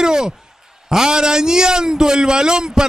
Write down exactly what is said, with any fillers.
arañando el balón para